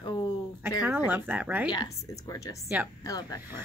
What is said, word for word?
Oh, I kind of cute. Love that, right? Yes, it's gorgeous. Yep. I love that color.